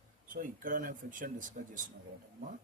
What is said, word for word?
So ఇక్కడ నేను friction discuss చేస్తున్నాను అమ్మా.